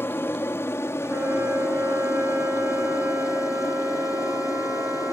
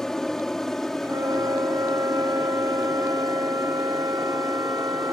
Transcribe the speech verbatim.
(no speech)